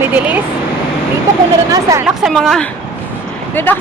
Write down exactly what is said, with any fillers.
Middle East. Dito ko naranasan. Lak sa mga... Good